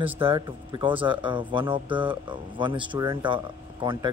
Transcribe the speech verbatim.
is that because uh, uh, one of the uh, one student uh, contact